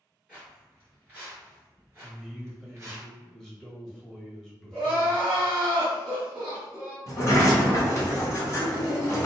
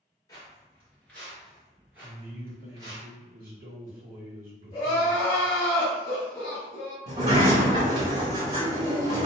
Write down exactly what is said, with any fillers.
The euthanasia as dolefully as before.